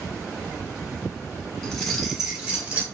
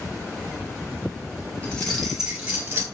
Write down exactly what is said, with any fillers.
(no speech)